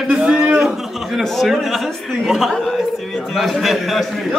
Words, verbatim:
Good to see you. He's in a suit. What is this thing? What? Nice to meet you. Nice to meet you.